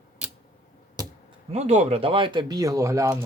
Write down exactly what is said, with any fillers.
Ну добре, давайте бігло гляну.